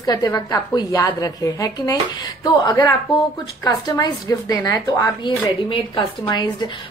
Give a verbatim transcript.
करते वक्त आपको याद रखे, है कि नहीं। तो अगर आपको कुछ कस्टमाइज्ड गिफ्ट देना है तो आप ये रेडीमेड कस्टमाइज्ड